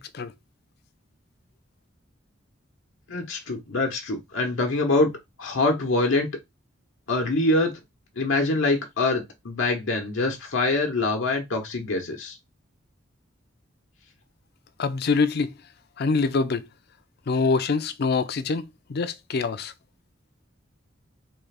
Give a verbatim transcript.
Extra. That's true. That's true. And talking about hot, violent early Earth, imagine like Earth back then, just fire, lava, and toxic gases. Absolutely unlivable. No oceans, no oxygen, just chaos.